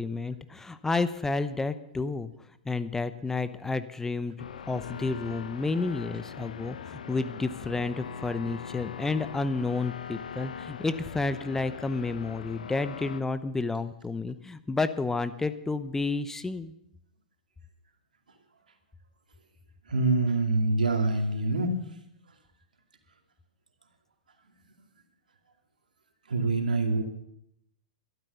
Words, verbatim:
agreement. I felt that too, and that night I dreamed of the room many years ago with different furniture and unknown people. It felt like a memory that did not belong to me but wanted to be seen. Hmm, yeah, and you know, when I